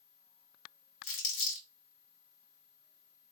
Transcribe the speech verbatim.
(no speech)